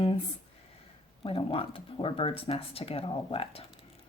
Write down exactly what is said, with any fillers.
We don't want the poor bird's nest to get all wet.